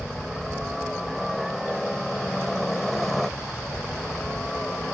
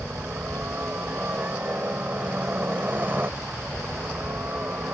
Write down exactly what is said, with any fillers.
(no speech)